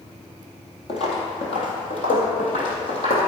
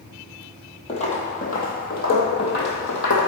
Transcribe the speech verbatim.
(no speech)